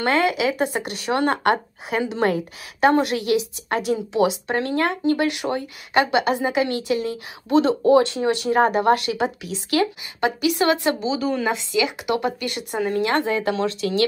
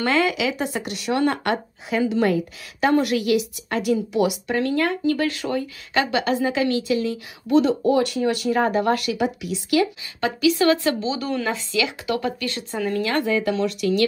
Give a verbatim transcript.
Это сокращенно от handmade. Там уже есть один пост про меня небольшой, как бы ознакомительный. Буду очень-очень рада вашей подписке. Подписываться буду на всех, кто подпишется на меня. За это можете не